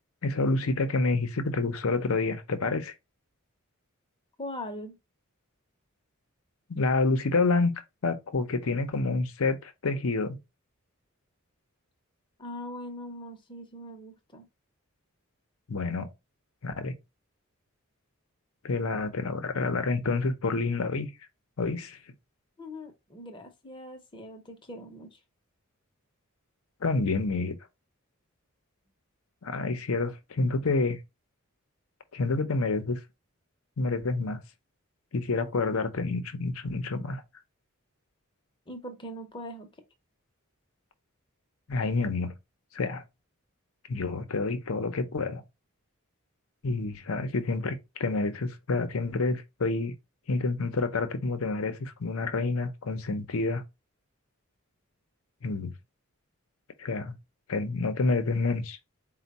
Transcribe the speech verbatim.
esa blusita que me dijiste que te gustó el otro día, ¿te parece? ¿Cuál? La blusita blanca co- que tiene como un set tejido. Ah, bueno, amor, sí, sí me gusta. Bueno, vale, te la, te la voy a regalar entonces por linda, ¿oís? ¿Oís? Ujú, gracias, cielo, te quiero mucho. También, mi vida. Ay, cielo, siento que, siento que te mereces, mereces más. Quisiera poder darte mucho, mucho, mucho más. ¿Y por qué no puedes o qué? Ay, mi amor, o sea, yo te doy todo lo que puedo. Y sabes que siempre te mereces, o sea, siempre estoy intentando tratarte como te mereces, como una reina consentida. Y, o sea, te- no te mereces menos.